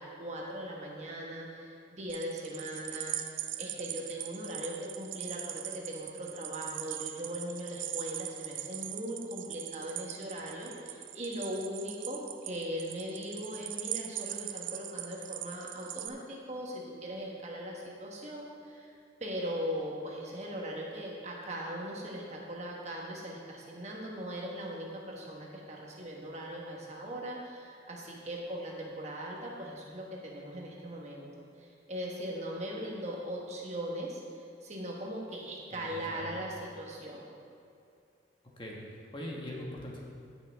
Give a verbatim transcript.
cuatro de la mañana, día de semana, este, yo tengo un horario que cumplir, acuérdate que tengo otro trabajo, yo llevo al niño a la escuela, se me hace muy complicado en ese horario y lo único que él me dijo es, mira, eso lo están colocando de forma automática, si tú quieres escalar la situación, pero pues ese es el horario que a cada uno se le está colocando y se le está asignando, no eres la única persona que está recibiendo horarios a esa hora, así que por la temporada alta, pues eso es lo que tenemos en este momento. Es decir, no me brindó opciones, sino como que escalara la situación. Ok. Oye, y algo importante.